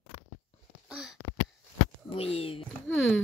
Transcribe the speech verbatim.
Wait. Hmm.